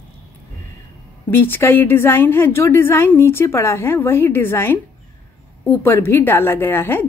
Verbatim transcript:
बीच का ये डिजाइन है। जो डिजाइन नीचे पड़ा है वही डिजाइन ऊपर भी डाला गया है।